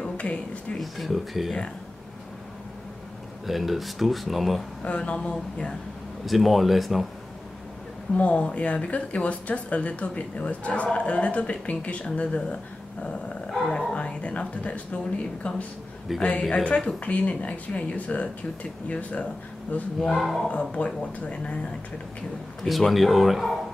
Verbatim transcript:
Okay, still eating. Still okay, yeah. yeah. And the stools, normal? Uh, normal, yeah. Is it more or less now? More, yeah, because it was just a little bit. It was just a little bit pinkish under the uh, left eye. Then after that, slowly it becomes. Bigger, I bigger. I try to clean it. Actually, I use a Q-tip, use uh, those warm uh, boiled water, and then I try to kill. Clean it's one year old, right?